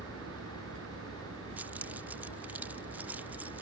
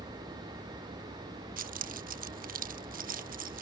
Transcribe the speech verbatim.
(no speech)